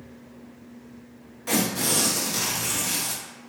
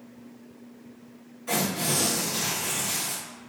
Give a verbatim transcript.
(no speech)